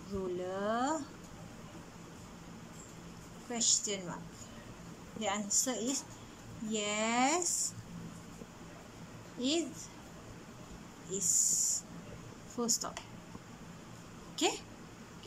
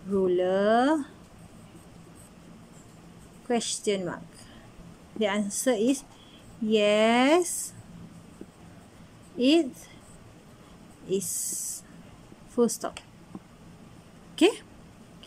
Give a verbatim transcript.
ruler, question mark. The answer is yes, it is. Full stop. Okay.